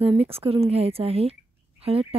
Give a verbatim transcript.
Mix करून घ्यायचं आहे. हळद